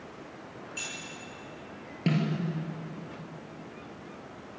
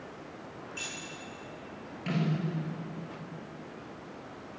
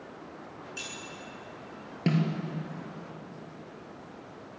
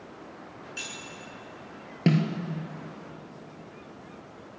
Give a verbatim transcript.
(no speech)